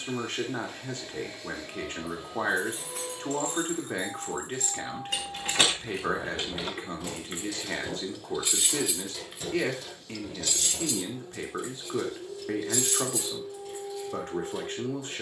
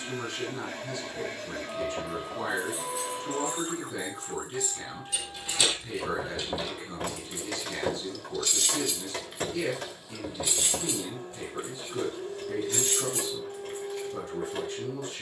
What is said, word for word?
customer should not hesitate when occasion requires to offer to the bank for a discount such paper as may come into his hands in the course of business if, in his opinion, paper is good, great and troublesome, but reflection will show